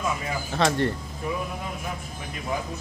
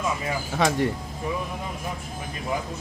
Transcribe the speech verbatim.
ਹਾਂਜੀ ਚਲੋ ਉਹਨਾਂ ਦਾ ਮੰਜੀ ਬਾਹਰ